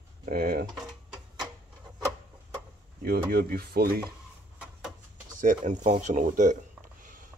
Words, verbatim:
and you'll, you'll be fully set and functional with that.